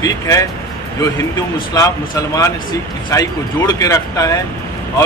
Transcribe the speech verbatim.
Week है जो हिंदू मुस्लिम मुसलमान सिख ईसाई को जोड़ के रखता है।